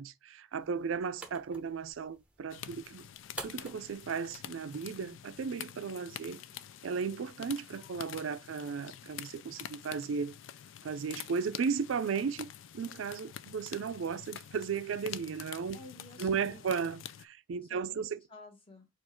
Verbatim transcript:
A, programa, a programação para tudo que, tudo que você faz na vida, até mesmo para o lazer, ela é importante para colaborar, para você conseguir fazer, fazer as coisas, principalmente no caso que você não gosta de fazer academia, não é, um, não é fã. Então, se você... Casa.